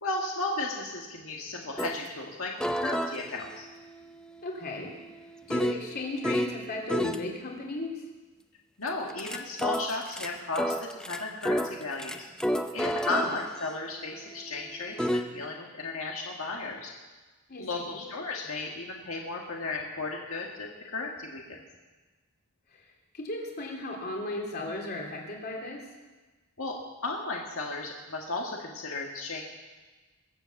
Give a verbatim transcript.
Well, small businesses can use simple hedging tools like currency accounts. Okay. Do exchange rates affect only big companies? No, even small shops have costs that depend on currency values, and online sellers face exchange rates when dealing with international buyers. Local stores may even pay more for their imported goods if the currency weakens. Could you explain how online sellers are affected by this? Well, online sellers must also consider exchange